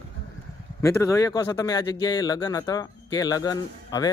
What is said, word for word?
મિત્રો જોઈ શકો છો તમે આ જગ્યાએ લગ્ન હતો કે લગ્ન હવે